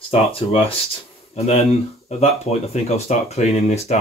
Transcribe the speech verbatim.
start to rust. And then at that point, I think I'll start cleaning this down.